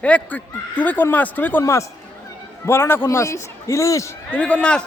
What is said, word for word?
এ তুমি কোন মাছ তুমি কোন মাছ বলো না কোন মাছ ইলিশ তুমি কোন মাছ